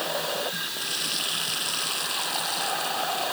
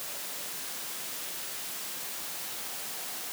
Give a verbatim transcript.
(no speech)